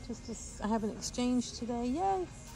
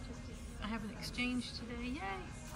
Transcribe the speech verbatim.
Just, just I have an exchange today. Yay!